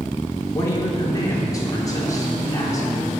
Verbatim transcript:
What even the man turns us as